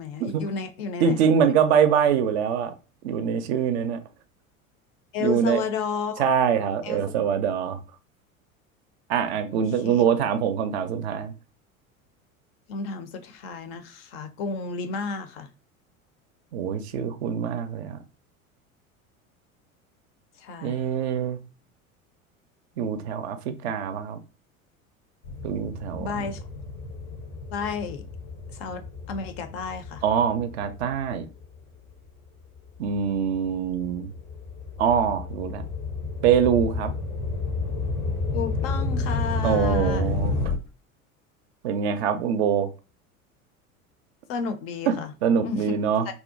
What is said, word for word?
อยู่ในอยู่ในจริงๆมันก็ใบ้ๆอยู่แล้วอะอยู่ในชื่อนั้นอะเอลซาวาดอร์ใช่ครับเอลซาวาดอร์อ่ะคุณคุณโบถามผมคำถามสุดท้ายคำถามสุดท้ายนะคะกรุงลิมาค่ะโอ้ยชื่อคุณมากเลยอ่ะใช่อยู่แถวแอฟริกาป่ะครับอยู่แถวใบใบเซาท์อเมริกาใต้ค่ะอ๋ออเมริกาใต้อืมอ๋อรู้แล้วเปรูครับถูกต้องค่ะโอ้เป็นไงครับคุณโบสนุกดีค่ะสนุกดีเนาะ